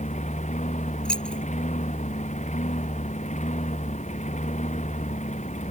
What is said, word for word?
(no speech)